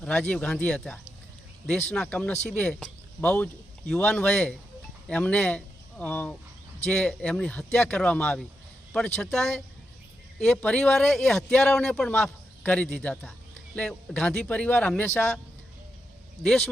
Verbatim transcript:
રાજીવ ગાંધી હતા. દેશના કમનસીબે બહુ જ યુવાન વયે એમને જે એમની હત્યા કરવામાં આવી, પણ છતાંય એ પરિવારે એ હત્યારાઓને પણ માફ કરી દીધા હતા. એટલે ગાંધી પરિવાર હંમેશા દેશ